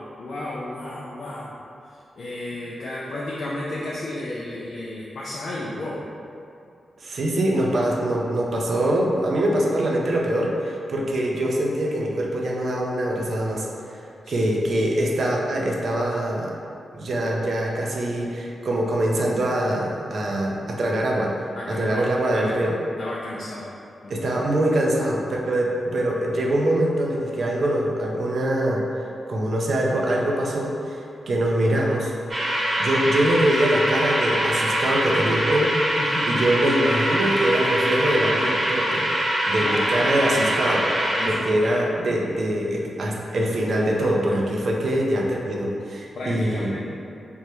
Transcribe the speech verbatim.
Wow, wow, wow. Eh, ca- prácticamente casi le, le, le, le pasa algo, wow. Sí, sí, nos, pas- no- nos pasó, a mí me pasó por la mente lo peor, porque yo sentía que mi cuerpo ya no daba una abrazada más, que, que estaba, estaba ya, ya casi como comenzando a, a, a tragar agua, a Acá tragar el estaba, agua del estaba, río. estaba cansado. Ujú. Estaba muy cansado, pero, pero llegó un momento en el que algo, nos- alguna, como no sé, algo, algo pasó que nos miramos. Yo, yo le veía la cara de asustado que tenía él y yo me imagino que era el reflejo de la mía propia, de mi cara de asustado, porque era de, de, hasta el final de todo, pues aquí fue que ya terminó. Y, Prácticamente.